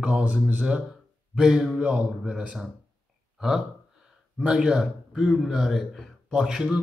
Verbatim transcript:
qazimizə B M W alıb verəsən. Hə? Məgər bu günləri Bakının